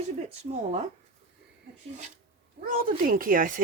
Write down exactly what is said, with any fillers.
It's a bit smaller, which is rather dinky, I think.